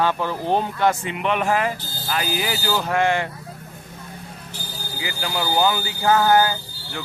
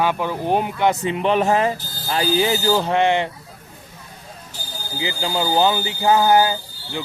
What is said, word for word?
यहाँ पर ओम का सिंबल है। ये जो है गेट नंबर वन लिखा है।